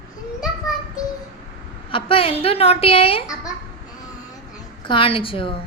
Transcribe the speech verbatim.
അപ്പൊ എന്തോ നോട്ട് ചെയ്യായ കാണിച്ചോ?